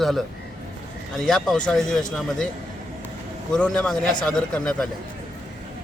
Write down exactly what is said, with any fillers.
झालं आणि या पावसाळी अधिवेशनामध्ये पुरवण्या मागण्या सादर करण्यात आल्या।